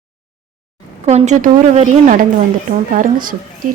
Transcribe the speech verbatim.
கொஞ்சம் தூரம் வரையும் நடந்து வந்துட்டோம் பாருங்கள். சுற்றி